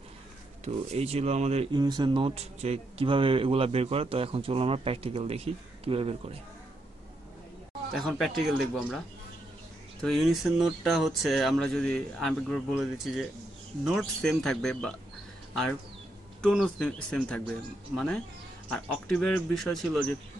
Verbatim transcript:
তো এই ছিল আমাদের ইউনিসের নোট যে কিভাবে এগুলা বের করে। তো এখন চলো আমরা প্র্যাকটিক্যাল দেখি কিভাবে বের করে। তো এখন প্র্যাকটিক্যাল দেখবো আমরা। তো ইউনিসের নোটটা হচ্ছে আমরা যদি আরেকবার বলে দিচ্ছি যে নোট সেম থাকবে বা আর টোনও সেম থাকবে, মানে আর অক্টেভের বিষয় ছিল যে